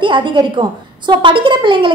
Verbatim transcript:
அதிகரிக்கும். ஸோ படிக்கிற பிள்ளைங்களுக்கு